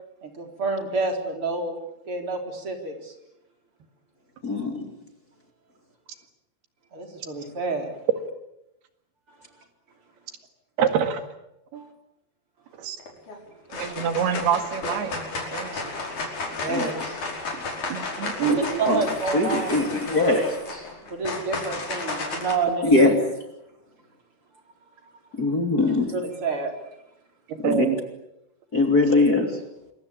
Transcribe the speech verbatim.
and confirmed deaths, but no, okay, no specifics. Oh, this is really sad. Another one lost their life. There's so much going on with this different things. No, yes. Mm. It's really sad. It, it really is.